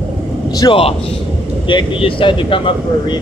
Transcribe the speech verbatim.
Josh! Jake, you just had to come up for a read.